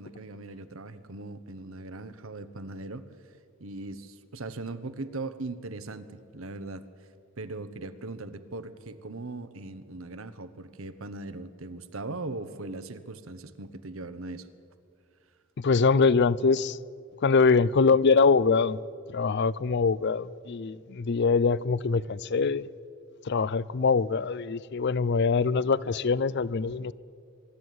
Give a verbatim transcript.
Que oiga, mira, yo trabajé como en una granja o de panadero y, s- o sea, suena un poquito interesante, la verdad, pero quería preguntarte por qué como en una granja o por qué panadero, ¿te gustaba o fue las circunstancias como que te llevaron a eso? Pues hombre, yo antes, cuando vivía en Colombia era abogado, trabajaba como abogado y un día ya como que me cansé de trabajar como abogado y dije, bueno, me voy a dar unas vacaciones, al menos unos